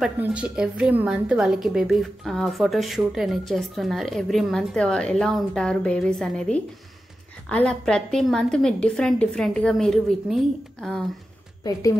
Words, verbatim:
ఇప్పటి నుంచి every month వాళ్ళకి బేబీ ఫోటో షూట్ అనేది చేస్తున్నారు. ఎవ్రీ మంత్ ఎలా ఉంటారు బేబీస్ అనేది, అలా ప్రతి మంత్ మీరు డిఫరెంట్ డిఫరెంట్గా మీరు వీటిని పెట్టి